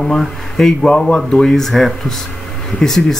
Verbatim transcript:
é igual a dois retos. Esse